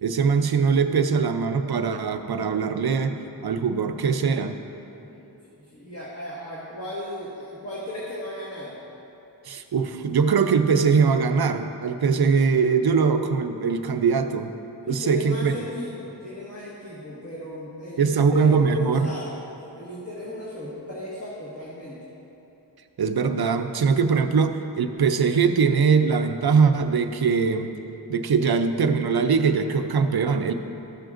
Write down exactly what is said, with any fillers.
Ese man si no le pesa la mano para, para hablarle al jugador que sea. ¿Y a, a- a cuál, cuál crees que va a ganar? Uf, yo creo que el P S G va a ganar. Al P S G yo lo veo como el, el candidato. No sé Tiene quién más cree equipo, tiene más equipo, pero que el está Inter jugando no, no mejor. nada. El Inter es una sorpresa totalmente. Es verdad. Sino que, por ejemplo, el P S G tiene la ventaja de que, de que ya él terminó la liga y ya quedó campeón. El